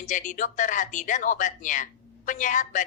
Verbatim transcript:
menjadi dokter hati dan obatnya. Penyehat badan